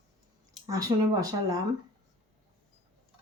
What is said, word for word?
আসনে বসালাম।